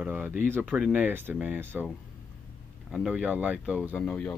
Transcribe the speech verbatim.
But uh, these are pretty nasty, man. So I know y'all like those. I know y'all